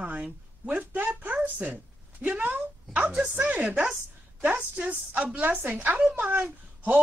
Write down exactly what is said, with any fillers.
time with that person. You know, I'm just saying that's that's just a blessing. I don't mind